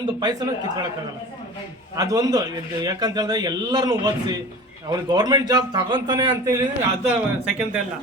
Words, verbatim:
ಒಂದು ಪೈಸನ ಕಿತ್ಕೊಳ್ಳೋಕ್ಕಾಗಲ್ಲ. ಅದೊಂದು ಯಾಕಂತ ಹೇಳಿದ್ರೆ ಎಲ್ಲರನ್ನೂ ಓದಿಸಿ ಅವ್ನು ಗೌರ್ಮೆಂಟ್ ಜಾಬ್ ತಗೊಂತಾನೆ ಅಂತ ಹೇಳಿ ಅದು ಸೆಕೆಂಡ್ ಅಲ್ಲ.